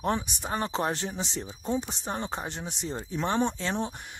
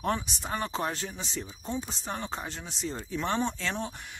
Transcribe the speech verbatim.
On stalno kaže na sever. Kompas stalno kaže na sever. Imamo eno